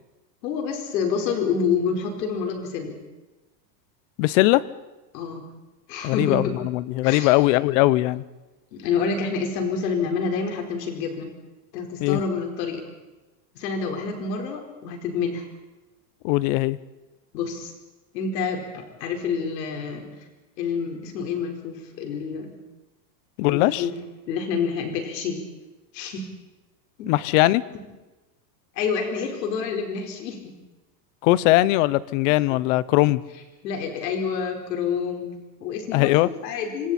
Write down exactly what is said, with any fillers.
هو بس بصل وبنحط له مرات بسله. بسله؟ اه. غريبه قوي المعلومه دي، غريبه قوي قوي قوي يعني. انا اقول لك احنا ايه السمبوسه اللي بنعملها دايما حتى مش الجبنه. انت هتستغرب ايه؟ من الطريقه، بس انا هدوقها لك مره وهتدمنها. قولي ايه هي. بص، انت عارف ال ال- اسمه ايه الملفوف ال- جلاش. اللي احنا بنح- بنحشيه. محشي يعني؟ ايوه، احنا ايه الخضار اللي بنحشيه؟ كوسه يعني ولا بتنجان ولا كرنب؟ لا، ايوه كروم، واسمه ايوه. ملفوف عادي.